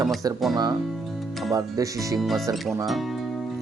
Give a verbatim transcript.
মাছের পোনা, আবার দেশি শিং মাছের পোনা,